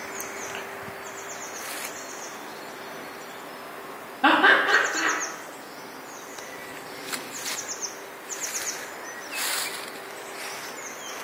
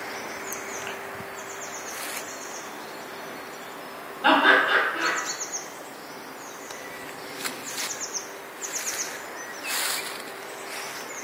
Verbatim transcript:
(no speech)